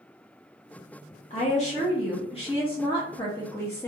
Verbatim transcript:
I assure you, she is not perfectly safe.